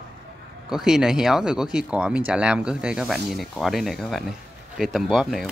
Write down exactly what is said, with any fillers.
Có khi là héo rồi, có khi cỏ mình chả làm cơ. Đây các bạn nhìn này, cỏ đây này các bạn này. Cây tầm bóp này